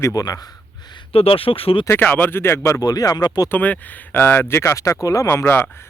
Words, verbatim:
দিব না। তো দর্শক, শুরু থেকে আবার যদি একবার বলি, আমরা প্রথমে যে কাজটা করলাম, আমরা